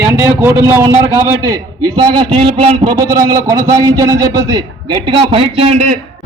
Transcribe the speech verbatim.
NDA కూటమిలో ఉన్నారు కాబట్టి విశాఖ స్టీల్ ప్లాంట్ ప్రభుత్వ రంగంలో కొనసాగించండి అని చెప్పేసి గట్టిగా ఫైట్ చేయండి.